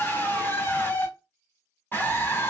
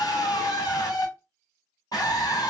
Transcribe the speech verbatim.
(no speech)